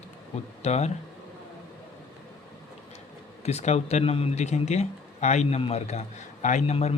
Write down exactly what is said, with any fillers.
उत्तर किसका उत्तर नंबर लिखेंगे? आई नंबर का। आई नंबर